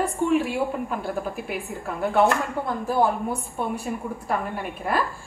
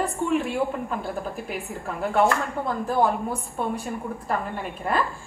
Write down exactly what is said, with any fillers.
School reopen பண்றத பத்தி பேசியிருக்காங்க. கவர்மெண்ட்டும் வந்து ஆல்மோஸ்ட் பெர்மிஷன் கொடுத்துட்டாங்கன்னு நினைக்கிறேன்.